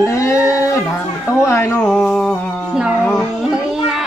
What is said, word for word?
đàn tô ai nó